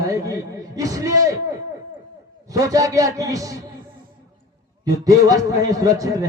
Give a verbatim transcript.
आएगी। इसलिए सोचा गया कि इस जो देव वस्त्र है सुरक्षित रहे।